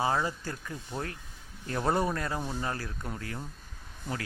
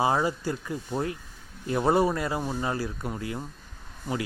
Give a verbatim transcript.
ஆழத்திற்கு போய் எவ்வளவு நேரம் முன்னால் இருக்க முடியும் முடியும்